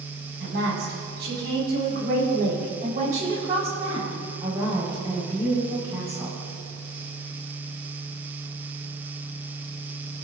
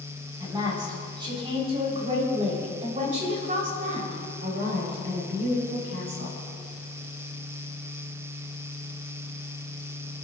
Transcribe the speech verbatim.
At last she came to a great lake, and when she had crossed that, arrived at a beautiful castle.